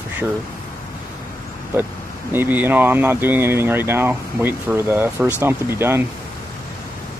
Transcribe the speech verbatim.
for sure. But maybe, you know, I'm not doing anything right now. I'm waiting for the first stump to be done.